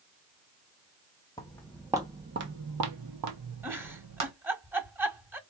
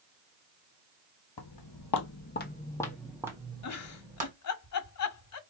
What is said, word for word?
(no speech)